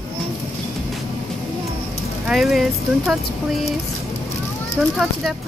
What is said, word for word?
Iris, don't touch please. Don't touch that.